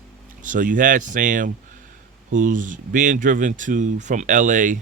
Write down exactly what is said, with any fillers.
So you had Sam, who's being driven to from L A